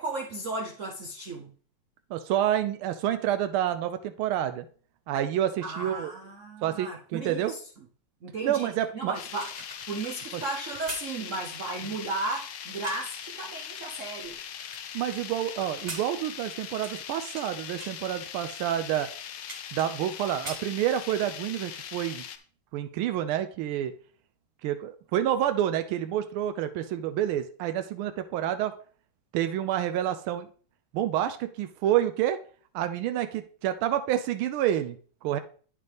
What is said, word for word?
Qual episódio tu assistiu? Só a, a- só a entrada da nova temporada. Aí eu assisti, o- só assisti, Ah, tu por entendeu? isso. Não, mas Entendi. é. Não, ma- mas vai, por isso que tu tá achando assim, mas vai mudar drasticamente a série. Mas igual, ó, igual do- das temporadas passadas, das temporadas passadas, da, vou falar, a primeira foi da Guinevere, que foi, foi incrível, né? Que, que foi inovador, né? Que ele mostrou que era perseguidor, beleza. Aí na segunda temporada teve uma revelação bombástica que foi o quê? A menina que já estava perseguindo ele, correto?